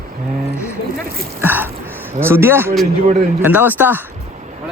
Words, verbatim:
സുധിയ, എന്താ അവസ്ഥ?